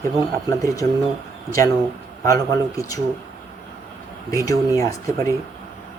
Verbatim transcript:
এবং আপনাদের জন্য যেন ভালো ভালো কিছু ভিডিও নিয়ে আসতে পারি